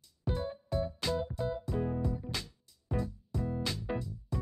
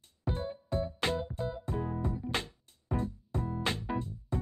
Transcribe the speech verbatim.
(no speech)